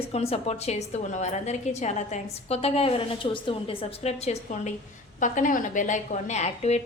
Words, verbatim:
చేసుకొని సపోర్ట్ చేస్తూ ఉన్న వారందరికీ చాలా థ్యాంక్స్. కొత్తగా ఎవరైనా చూస్తూ ఉంటే సబ్స్క్రైబ్ చేసుకోండి. పక్కనే ఉన్న బెల్ ఐకాన్ని యాక్టివేట్